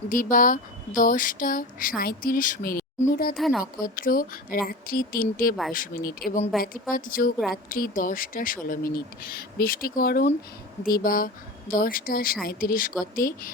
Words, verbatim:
দিবা দশটা সাঁইত্রিশ মিনিট, অনুরাধা নক্ষত্র রাত্রি তিনটে বাইশ মিনিট এবং ব্যতিপাত যোগ রাত্রি দশটা ষোলো মিনিট। বৃষ্টিকরণ দিবা দশটা সাঁইত্রিশ গতে